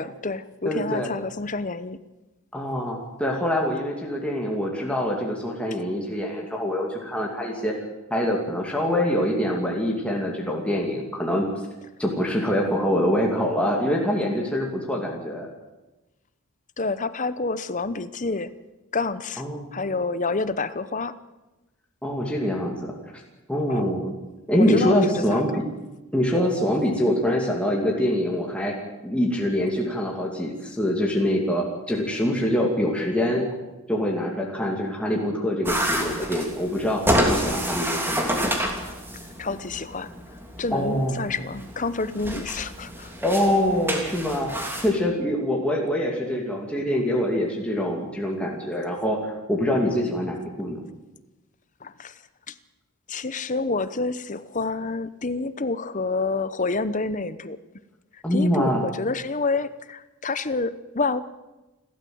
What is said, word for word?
对，吴天安采的《嵩山演义》。哦，对，后来我因为这个电影我知道了这个嵩山演义这个演员之后，我又去看了他一些拍的可能稍微有一点文艺片的这种电影，可能就不是特别符合我的胃口了，因为他演技确实不错，感觉。对，他拍过《死亡笔记》、Guns，、哦、还有《摇曳的百合花》。哦，这个样子。哦，哎，你说到《死亡笔》，你说到《死亡笔记》，我突然想到一个电影，我还一直连续看了好几次，就是那个，就是时不时就有时间就会拿出来看，就是《哈利波特》这个系列的电影。我不知道你喜欢《哈利波特》吗？超级喜欢，这能算什么、oh. comfort movies？ 哦，是吗？确实，我我我也是这种，这个电影给我的也是这种这种感觉。然后我不知道你最喜欢哪一部呢？其实我最喜欢第一部和火焰杯那一部。第一部我觉得是因为它是万